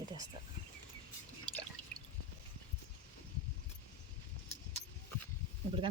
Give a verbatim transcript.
పెట్టేస్తారు. ఇప్పుడు